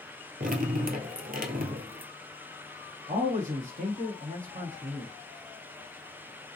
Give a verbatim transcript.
All was instinctive and spontaneous.